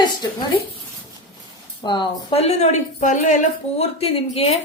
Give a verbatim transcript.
ಅಷ್ಟು ನೋಡಿ. ವಾವ್, ಪಲ್ಲು ನೋಡಿ, ಪಲ್ಲು ಎಲ್ಲ ಪೂರ್ತಿ ನಿಮ್ಗೆ